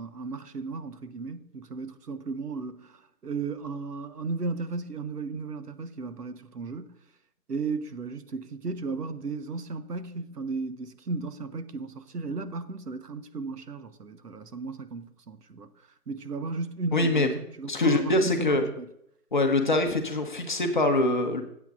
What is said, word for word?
un marché noir entre guillemets. Donc ça va être tout simplement euh, euh, un, un nouvel interface qui, un nouvel- une nouvelle interface qui va apparaître sur ton jeu. Et tu vas juste cliquer, tu vas avoir des anciens packs, enfin des, des skins d'anciens packs qui vont sortir. Et là, par contre, ça va être un petit peu moins cher, genre ça va être voilà, ça moins cinquante pour cent, tu vois. Mais tu vas avoir juste une Oui, mais interface, tu vas ce que pouvoir je veux avoir dire, une c'est seule image que pack. ouais, le tarif est toujours fixé par le,